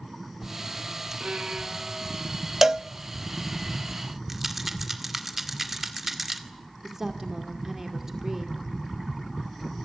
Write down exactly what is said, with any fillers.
It's optimal and unable to breathe.